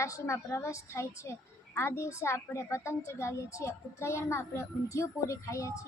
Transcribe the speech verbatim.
રાશિમાં પ્રવેશ થાય છે. આ દિવસે આપણે પતંગ ચગાવીએ છીએ. ઉત્તરાયણમાં આપણે ઊંધિયું પૂરી ખાઈએ છીએ.